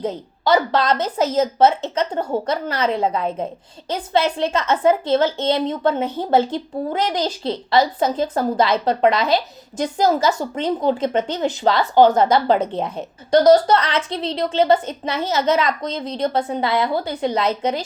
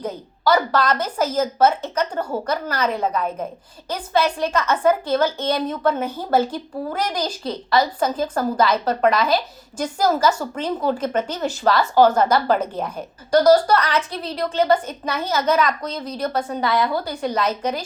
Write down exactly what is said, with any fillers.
गई और बाबे सैयद पर एकत्र होकर नारे लगाए गए। इस फैसले का असर केवल ए एम यू पर नहीं बल्कि पूरे देश के अल्पसंख्यक समुदाय पर पड़ा है, जिससे उनका सुप्रीम कोर्ट के प्रति विश्वास और ज्यादा बढ़ गया है। तो दोस्तों, आज की वीडियो के लिए बस इतना ही। अगर आपको ये वीडियो पसंद आया हो तो इसे लाइक करें,